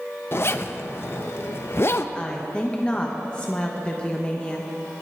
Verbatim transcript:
I think not, smiled the bibliomaniac.